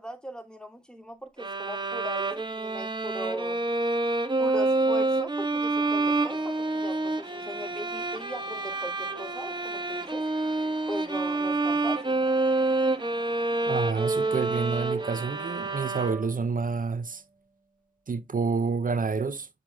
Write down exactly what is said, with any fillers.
verdad yo lo admiro muchísimo porque es como pura disciplina y puro, puro esfuerzo, porque yo sé que le cuesta, porque ya pues es un señor viejito y aprender cualquier cosa, como tú dices, pues no, no es tan fácil. Ah, súper bien, ¿no? En mi caso, mi- mis abuelos son más tipo ganaderos.